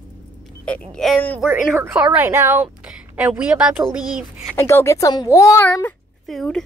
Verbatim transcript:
And we're in her car right now. And we about to leave and go get some warm food.